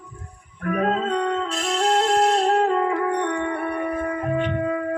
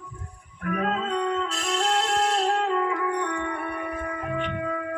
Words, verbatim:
Hello?